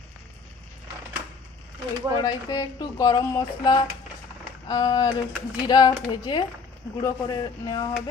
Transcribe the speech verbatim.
ওই কড়াইতে একটু গরম মশলা আর জিরা ভেজে গুঁড়ো করে নেওয়া হবে।